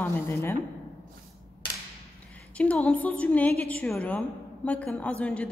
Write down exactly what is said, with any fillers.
Devam edelim. Şimdi olumsuz cümleye geçiyorum. Bakın az önce